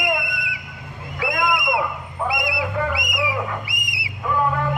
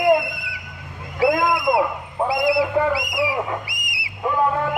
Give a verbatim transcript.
creando para bienestar de todos. Solamente